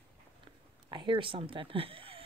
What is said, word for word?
I hear something.